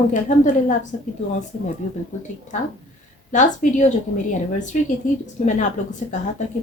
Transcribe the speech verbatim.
अल्हम्दुलिल्लाह आप सबकी दुआओं से मैं भी बिल्कुल ठीक ठाक। लास्ट वीडियो जो कि मेरी एनिवर्सरी की थी उसमें मैंने आप लोगों से कहा था कि